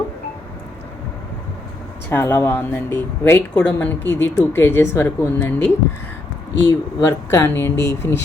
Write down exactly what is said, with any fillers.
చాలా బాగుందండి. వెయిట్ కూడా మనకి ఇది టూ కేజెస్ వరకు ఉందండి. ఈ వర్క్ కానివ్వండి, ఫినిష్